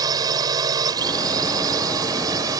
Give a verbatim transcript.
(no speech)